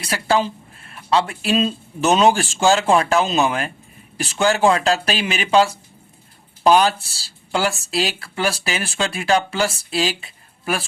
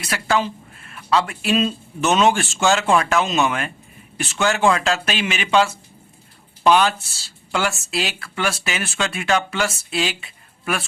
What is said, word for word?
देख सकता हूं। अब इन दोनों के स्क्वायर को हटाऊंगा मैं, स्क्वायर को हटाते ही मेरे पास पाँच प्लस एक plus ten square theta plus एक प्लस